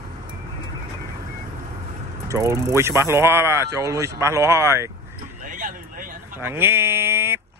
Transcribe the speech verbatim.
Trộn mùi cho bác lo ba, trộn mùi cho bác lo rồi. Là nghe.